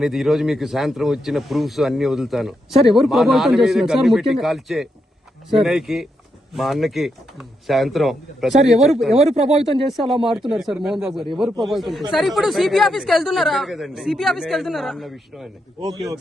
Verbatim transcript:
ఈ రోజు మీకు సాయంత్రం వచ్చిన ప్రూఫ్స్ అన్ని వదులుతాను సార్. ఎవరు కాల్చే వినయ్కి మా అన్నకి సాయంత్రం సార్ ఎవరు ఎవరు ప్రభావితం చేస్తే అలా మారుతున్నారు సార్ మోహన్ బాబు గారు? ఎవరు ప్రభావితం సార్? ఇప్పుడు సిపి ఆఫీస్ కి వెళ్తున్నారా? సిపి ఆఫీస్ కి వెళ్తున్నారా? విష్ణు